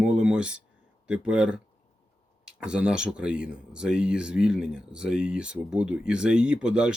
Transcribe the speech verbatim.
Молимось тепер за нашу країну, за її звільнення, за її свободу і за її подальшу